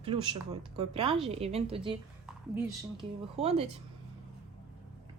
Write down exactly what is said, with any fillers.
плюшевої такої пряжі, і він тоді більшенький виходить.